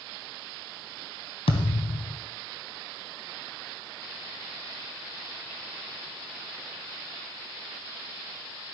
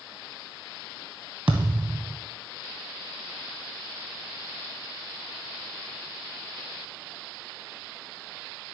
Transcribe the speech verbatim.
(no speech)